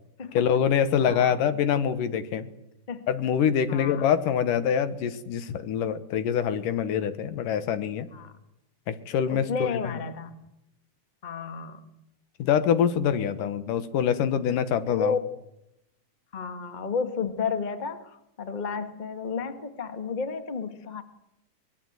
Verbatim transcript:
कि लोगों ने ऐसा लगाया था बिना मूवी देखे। बट मूवी देखने के हाँ बाद समझ आया था यार, जिस जिस मतलब तरीके से हल्के में ले रहे थे, बट ऐसा नहीं है। हाँ, एक्चुअल में उसने स्टोरी नहीं लाइन। मारा था। हाँ सिद्धार्थ कपूर सुधर गया था, मतलब उसको लेसन तो देना चाहता था। वो, हाँ वो सुधर गया था। और लास्ट में तो मैं तो चा- मुझे ना इतना गुस्सा आया